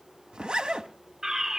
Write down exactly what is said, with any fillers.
(no speech)